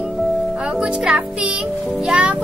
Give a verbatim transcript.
कुछ क्राफ्टी या